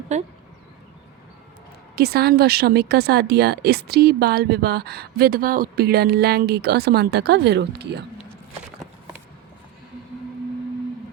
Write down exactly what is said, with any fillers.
पर किसान व श्रमिक का साथ दिया, स्त्री बाल विवाह, विधवा उत्पीड़न, लैंगिक असमानता का विरोध किया।